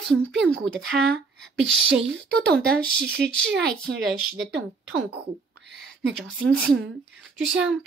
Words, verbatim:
庭变故的他，比谁都懂得失去挚爱亲人时的痛痛苦。那种心情，就像